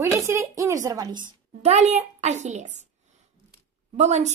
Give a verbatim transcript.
вылетели и не взорвались. Далее Ахиллес. Балансирует